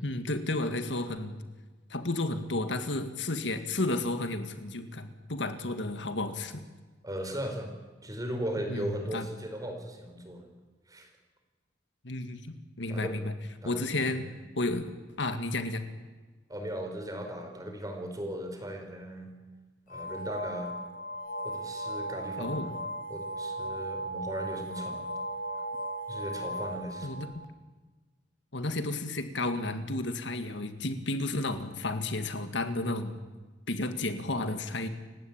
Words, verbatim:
嗯，对对我来说很，它步骤很多，但是吃起来吃的时候很有成就感，不管做的好不好吃。呃，是啊是啊，其实如果很有很嗯，多时但间的话，我是想要做的，嗯，明打个白明白。我之打个前我有啊，你讲你讲。哦没有啊，我只是想要打打个比方，我做的菜呢，啊、人大嘎，或者是咖喱饭啊，哦，或者是我们华人有什么炒，就是炒饭啊还是什么。我的我那些都是些高难度的菜肴，已经并不是那种番茄炒蛋的那种比较简化的菜。